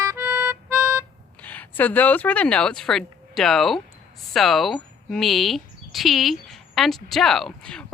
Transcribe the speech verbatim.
So those were the notes for do, so, mi, ti, and do.